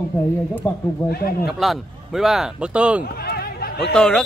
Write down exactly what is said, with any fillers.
Thì góc mặt cùng với ca này. Cặp lần mười ba bức tường. Bức tường rất